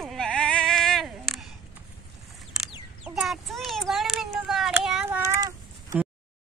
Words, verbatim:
ਚਾਚੂ ਇਹ ਵਾਰ ਮੈਨੂੰ ਮਾਰਿਆ ਵਾ